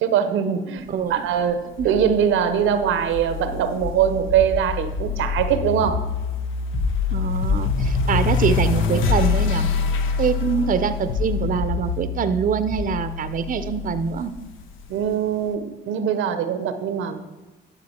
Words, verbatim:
chứ còn Ừ. bạn là tự nhiên bây giờ đi ra ngoài vận động mồ hôi mồ kê ra thì cũng chả ai thích, đúng không? Ờ, à chắc chỉ dành vào cuối tuần thôi nhở? Thế thời gian tập gym của bà là vào cuối tuần luôn hay là cả mấy ngày trong tuần nữa? Như, như bây giờ thì cũng tập nhưng mà